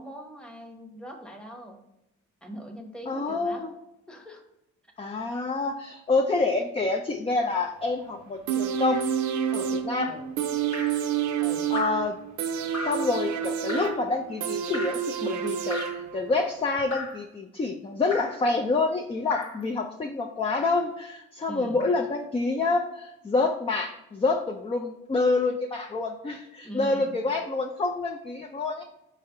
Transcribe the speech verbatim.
muốn ai rớt lại đâu, ảnh hưởng danh tiếng của trường lắm. Ồ, à, ừ, thế để em kể cho chị nghe là em học một trường công ở Việt Nam. Ừ. À, xong rồi kiểu cái lúc mà đăng ký tín chỉ ấy, chị bởi vì cái, cái website đăng ký tín chỉ nó rất là phèn luôn ý, ý là vì học sinh nó quá đông. Xong rồi ừ. mỗi lần đăng ký nhá, rớt mạng, rớt tùm lum, đơ luôn cái mạng luôn, ừ. đơ luôn cái web luôn, không đăng ký được luôn ấy.